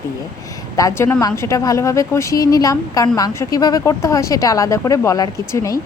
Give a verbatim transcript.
দিয়ে। তার জন্য মাংসটা ভালোভাবে কষিয়ে নিলাম, কারণ মাংস কীভাবে করতে হয় সেটা আলাদা করে বলার কিছু নেই।